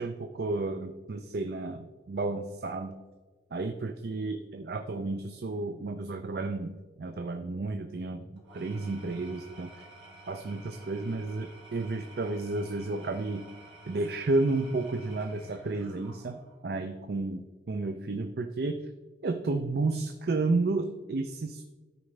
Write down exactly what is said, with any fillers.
um pouco, não sei, né, balançado aí, porque atualmente eu sou uma pessoa que trabalha muito, né? Eu trabalho muito, eu tenho três empregos, então faço muitas coisas, mas eu vejo que talvez às vezes eu acabe deixando um pouco de lado essa presença aí com com o meu filho, porque eu estou buscando esses